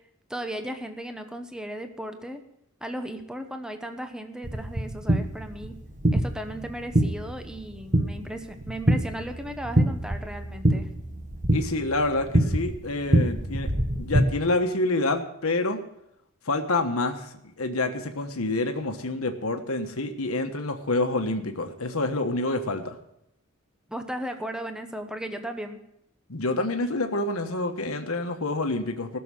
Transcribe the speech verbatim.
todavía haya gente que no considere deporte a los esports cuando hay tanta gente detrás de eso, ¿sabes? Para mí es totalmente merecido y me impresiona, me impresiona lo que me acabas de contar realmente. Y sí, la verdad que sí, eh, tiene, ya tiene la visibilidad, pero falta más, eh, ya que se considere como si un deporte en sí y entre en los Juegos Olímpicos. Eso es lo único que falta. ¿Vos estás de acuerdo con eso? Porque yo también. Yo también estoy de acuerdo con eso, que entre en los Juegos Olímpicos.